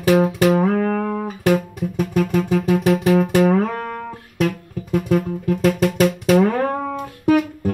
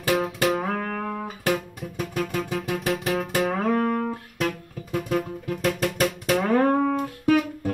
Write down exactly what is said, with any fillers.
(no speech)